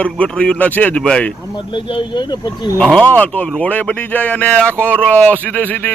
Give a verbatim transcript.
ગટર યોજના છે જ ભાઈ, હા તો રોડે બની જાય અને આખો સીધે સીધી